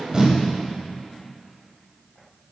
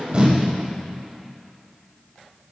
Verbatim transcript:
(no speech)